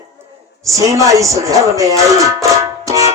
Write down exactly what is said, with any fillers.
सीमा इस घर में आई।